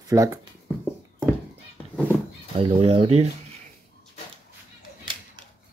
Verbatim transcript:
Flag. Ahí lo voy a abrir.